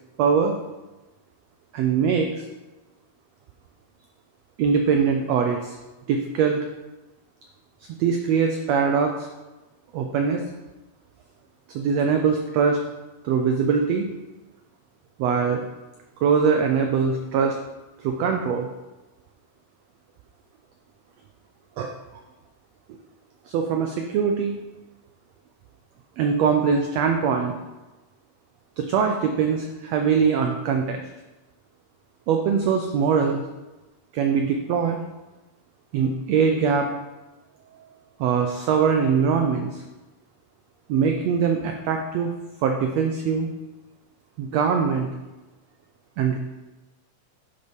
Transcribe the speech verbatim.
power and makes independent audits difficult. So this creates paradox openness. So this enables trust through visibility, while closure enables trust through control. So from a security and compliance standpoint, the choice depends heavily on context. Open source models can be deployed in air gap or sovereign environments, making them attractive for defensive, government, and